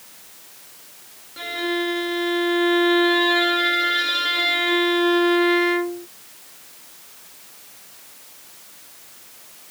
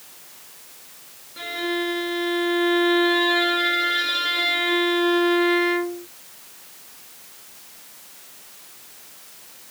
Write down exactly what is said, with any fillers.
(no speech)